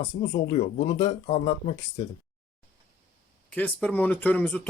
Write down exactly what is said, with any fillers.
şansımız oluyor. Bunu da anlatmak istedim. Casper monitörümüzü